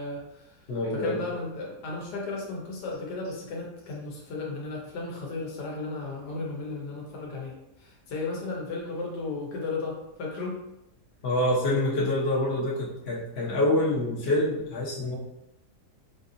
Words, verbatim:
فكان بقى من... انا مش فاكر اصلا القصه قد كده، بس كانت كان مس- فيلم من الافلام الخطيره الصراحه اللي انا عمري ما مل ان انا اتفرج عليه. زي مثلا فيلم برضو كده رضا، فاكره؟ اه فيلم كده رضا برضه ده كنت كان كان اول فيلم حاسس ان